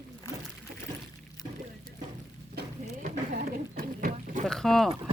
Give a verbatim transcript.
ปลาข้อ